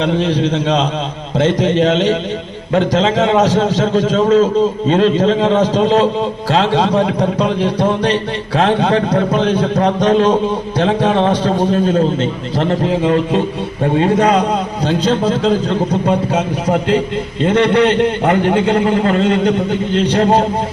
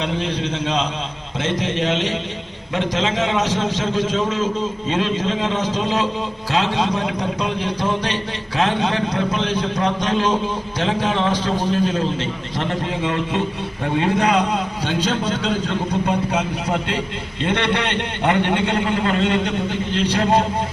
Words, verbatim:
కలిగేసే విధంగా ప్రయత్నం చేయాలి. మరి తెలంగాణ రాష్ట్రం విషయానికి వచ్చినప్పుడు ఈరోజు తెలంగాణ రాష్ట్రంలో కాంగ్రెస్ పార్టీ పరిపాలన చేస్తూ ఉంది. కాంగ్రెస్ పార్టీ పరిపాలన చేసే ప్రాంతాల్లో తెలంగాణ రాష్ట్రం ముందంజలో ఉంది. సన్నబియ్యం కావచ్చు, వివిధ సంక్షేమ పథకాలు ఇచ్చిన గొప్ప పార్టీ కాంగ్రెస్ పార్టీ. ఏదైతే వాళ్ళ ఎన్నికల ముందు మనం ఏదైతే ప్రతిజ్ఞ చేశామో